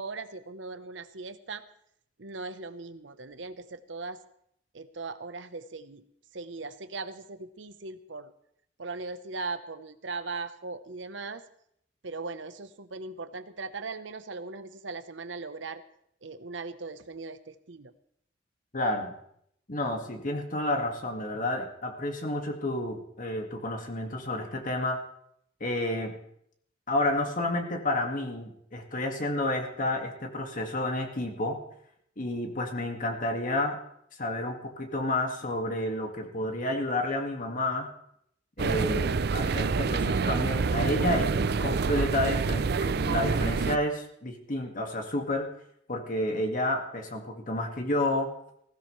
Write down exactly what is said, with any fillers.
horas y después me duermo una siesta, no es lo mismo. Tendrían que ser todas, eh, todas horas de segui seguidas. Sé que a veces es difícil por, por la universidad, por el trabajo y demás, pero bueno, eso es súper importante, tratar de al menos algunas veces a la semana lograr eh, un hábito de sueño de este estilo. Claro. No, sí, tienes toda la razón, de verdad. Aprecio mucho tu, eh, tu conocimiento sobre este tema. Eh, ahora, no solamente para mí, estoy haciendo esta, este proceso en equipo y pues me encantaría saber un poquito más sobre lo que podría ayudarle a mi mamá eh, a hacer un cambio. A ella es completa esto. La diferencia es distinta, o sea, súper, porque ella pesa un poquito más que yo.